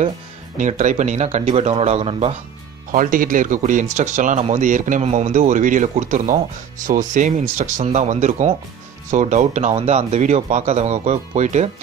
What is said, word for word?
நீங்கள் ட்ரை பண்ணிங்கன்னா கண்டிப்பாக டவுன்லோட் ஆகும் நண்பா. ஹால் டிக்கெட்டில் இருக்கக்கூடிய இன்ஸ்ட்ரக்ஷன்லாம் நம்ம வந்து ஏற்கனவே நம்ம வந்து ஒரு வீடியோவில் கொடுத்துருந்தோம். ஸோ சேம் இன்ஸ்ட்ரக்ஷன் தான் வந்திருக்கும். ஸோ டவுட் நான் வந்து அந்த வீடியோ பார்க்காதவங்க போயிட்டு